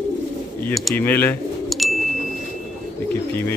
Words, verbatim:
ये फीमेल है, देखिए फीमेल